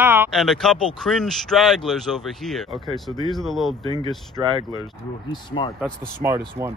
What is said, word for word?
and a couple cringe stragglers over here. Okay, so these are the little dingus stragglers. Ooh, he's smart. That's the smartest one.